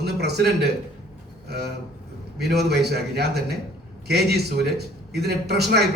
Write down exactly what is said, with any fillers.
ഒന്ന് പ്രസിഡന്റ് വിനോദ് വൈശാഖ്, ഞാൻ തന്നെ, കെ ജി സൂരജ് ഇതിന് ട്രഷറായി